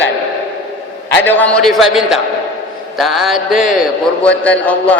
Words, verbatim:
Ada orang modify bintang? Tak ada. Perbuatan Allah